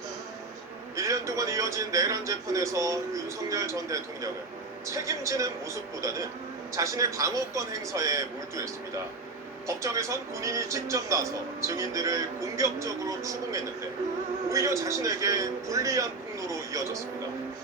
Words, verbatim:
일 년 동안 이어진 내란 재판에서 윤석열 전 대통령은 책임지는 모습보다는 자신의 방어권 행사에 몰두했습니다. 법정에선 본인이 직접 나서 증인들을 공격적으로 추궁했는데 오히려 자신에게 불리한 폭로로 이어졌습니다.